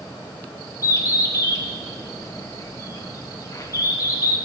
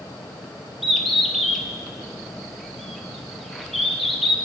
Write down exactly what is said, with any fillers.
(no speech)